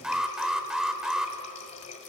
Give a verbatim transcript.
(no speech)